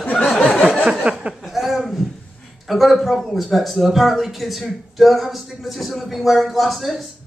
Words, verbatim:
um, I've got a problem with specs though. Apparently kids who don't have astigmatism have been wearing glasses.